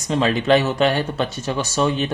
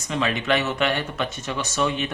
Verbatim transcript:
इसमें मल्टीप्लाई होता है तो पच्चीस चौका सौ, ये तो